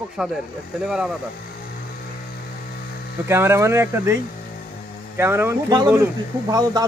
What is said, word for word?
স্বাদের ফ্লেভার আলাদা। তো ক্যামেরাম্যানের একটা দেই, ক্যামেরাম্যান কি বলুন? খুব ভালো।